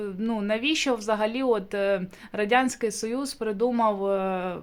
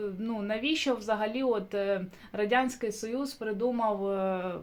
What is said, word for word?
Ну, навіщо взагалі от Радянський Союз придумав